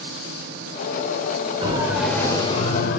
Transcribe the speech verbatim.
(no speech)